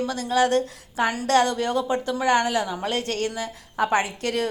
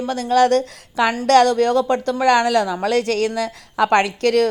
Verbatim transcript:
നിങ്ങളത് കണ്ട് അത് ഉപയോഗപ്പെടുത്തുമ്പോഴാണല്ലോ നമ്മൾ ചെയ്യുന്ന ആ പണിക്കൊരു